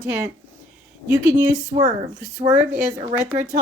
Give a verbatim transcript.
content, you can use Swerve. Swerve is erythritol